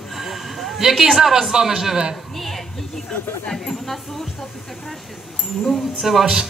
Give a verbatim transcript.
Який зараз з вами живе? Ні, її самі. Вона свого штатуся краще знає. Ну, це ваш.